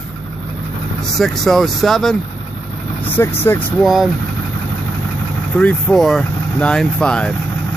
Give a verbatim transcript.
six oh seven, six six one, three four nine five.